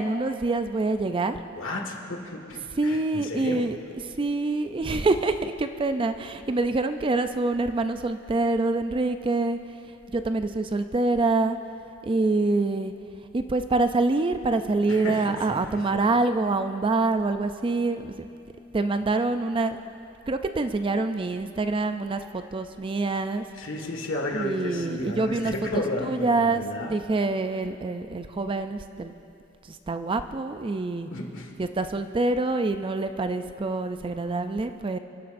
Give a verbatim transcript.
en unos días voy a llegar. What? Sí, y sí, qué pena. Y me dijeron que eras un hermano soltero de Enrique. Yo también estoy soltera. Y, y pues para salir, para salir a, a, a tomar algo, a un bar o algo así, te mandaron una... Creo que te enseñaron mi Instagram, unas fotos mías. Sí, sí, sí, ahora creo que sí. Y yo vi unas fotos tuyas, ¿verdad? Dije, el, el, el joven este, está guapo y, y está soltero y no le parezco desagradable, pues